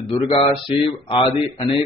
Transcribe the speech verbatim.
दुर्गा, शिव आदि अनेक